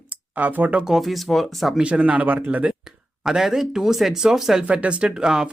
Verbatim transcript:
Photo copies four submission എന്നാണ് പറഞ്ഞിട്ടുള്ളത്. അതായത് two sets of self attested